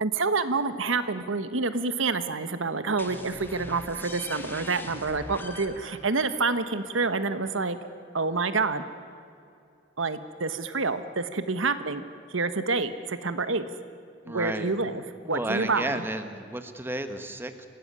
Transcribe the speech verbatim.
Until that moment happened where you know, 'cause you fantasize about, like, "Oh, we if we get an offer for this number or that number, like, what we'll do?" And then it finally came through, and then it was like, "Oh my god. Like, this is real. This could be happening. Here's a date, September eighth. Where do Right. you live? What Well, do and you buy?" again, and what's today, the sixth?